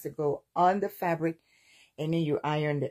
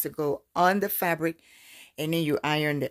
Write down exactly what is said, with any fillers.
to go on the fabric, and then you iron the